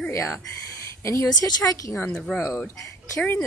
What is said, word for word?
area, and he was hitchhiking on the road, carrying